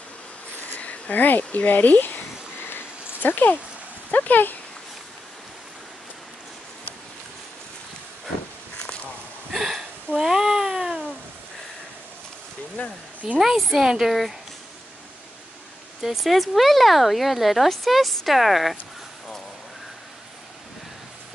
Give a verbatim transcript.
Alright, you ready? It's okay. It's okay. Wow. Be nice. Be nice, Xander. This is Willow, your little sister.